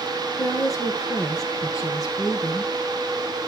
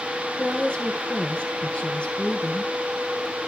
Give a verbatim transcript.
Her eyes were closed, but she was breathing.